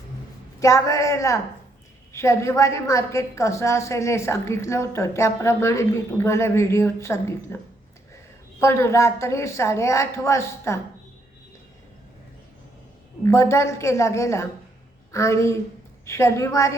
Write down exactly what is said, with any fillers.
त्यावेळेला शनिवारी मार्केट कसं असेल हे सांगितलं होतं, त्याप्रमाणे मी तुम्हाला व्हिडिओत सांगितलं. पण रात्री साडेआठ वाजता बदल केला गेला आणि शनिवारी